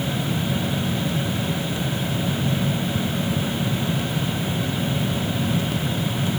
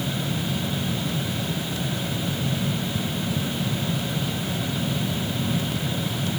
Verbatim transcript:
(no speech)